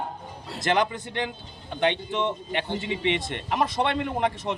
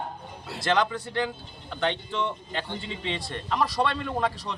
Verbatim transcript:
জেলা প্রেসিডেন্ট দায়িত্ব এখন যিনি পেয়েছে, আমরা সবাই মিলে ওনাকে